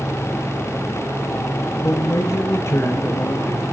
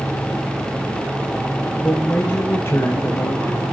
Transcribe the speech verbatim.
Home makes a return to